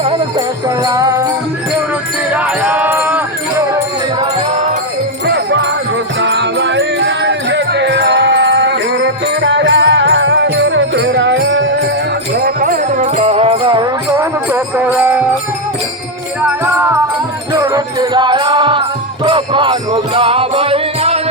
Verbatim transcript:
Juro tiraya, to pano